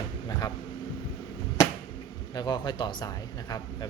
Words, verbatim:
นะครับแล้วก็ค่อยต่อสายนะครับแบบ